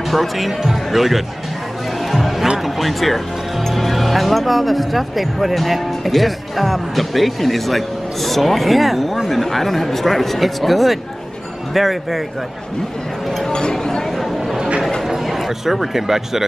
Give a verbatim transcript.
Protein, really good. No complaints here. I love all the stuff they put in it. It's yeah. just, um, the bacon is like soft yeah. and warm, and I don't know how to describe it. It's, it's awesome. Good. Very, very good. Mm-hmm. Our server came back. She said, I